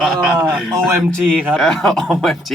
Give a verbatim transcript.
โอ เอ็ม จี ครับ โอ เอ็ม จี